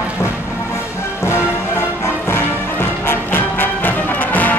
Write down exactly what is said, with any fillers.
(no speech)